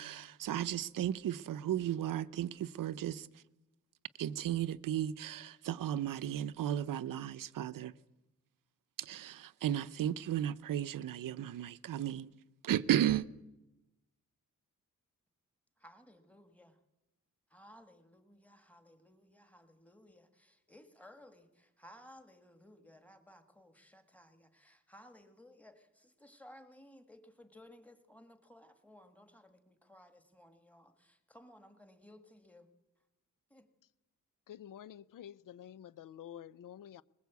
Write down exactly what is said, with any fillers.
So I just thank you for who you are. Thank you for just continue to be the Almighty in all of our lives, Father. And I thank you and I praise you and I yield my mic. I mean. Hallelujah. Hallelujah. Hallelujah. Hallelujah. It's early. Hallelujah. Rabako Shataya. Hallelujah. Sister Charlene, thank you for joining us on the platform. Don't try to make me cry this morning, y'all. Come on, I'm going to yield to you. Good morning. Praise the name of the Lord. Normally, I'm